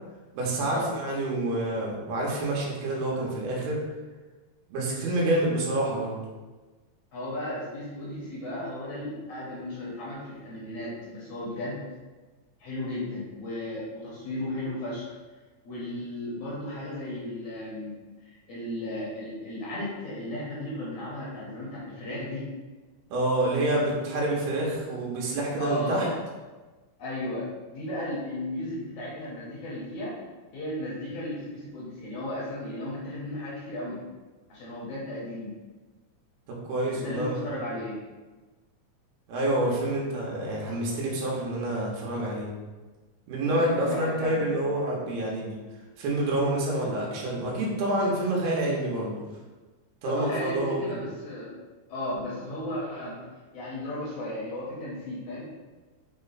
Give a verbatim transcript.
بس عارفه يعني و- وعارف في مشهد كده اللي هو كان في الاخر. بس فيلم جامد بصراحه برضه. هو بقى سبيس اوديسي بقى هو ده الاقدم مشهد اتعمل في الانميات، بس هو بجد حلو جدا و... وتصويره حلو فشخ. وبرضه حاجه زي ال... ال... ال... ال- عارف اللعبه دي اللي كنا بنلعبها زمان بتاعت الفراخ دي. اه، اللي هي بتحارب الفراخ وبسلاح كده من اه، تحت. ايوه دي بقى ال- الميوزك بتاعتها، المزيكا اللي فيها هي المزيكا اللي في سبيس اوديسي. يعني هو اصلا يعني هو متاخد منه حاجات كتير قوي عشان هو بجد قديم. طب كويس فانت والله. لازم ما... تتفرج عليه. ايوه، هو الفيلم انت يعني حمستني بصراحه ان انا اتفرج عليه. من نوع الافلام اتفرج طيب عليه. اللي هو بي يعني بي فيلم دراما مثلا ولا اكشن، واكيد طبعا فيلم خيال علمي برضه هو طالما خيال فضاء علمي وكده وكده. بس. اه بس هو يعني دراما شويه، يعني هو في تمثيل فاهم.